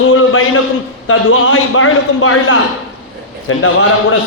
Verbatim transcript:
பைனக்கும் ததுஆய் பஅலுக்கும் பஅலா. சென்ற வாரம் கூட